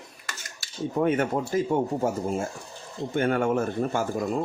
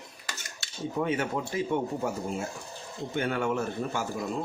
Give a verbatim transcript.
இப்போது இதை போட்டு இப்போ உப்பு பார்த்துக்கோங்க. உப்பு என்ன லெவலில் இருக்குதுன்னு பார்த்துக்கிடணும்.